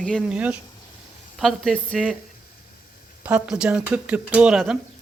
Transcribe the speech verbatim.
gelmiyor. Patatesi, patlıcanı küp küp doğradım.